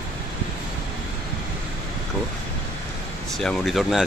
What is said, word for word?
Ecco, siamo ritornati